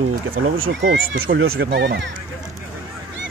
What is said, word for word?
του κεφαλόβρυσου. Coach, το σχόλιο σου για τον αγώνα.